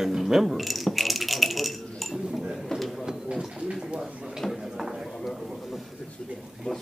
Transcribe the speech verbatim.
I remember.